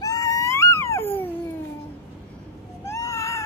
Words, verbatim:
(no speech)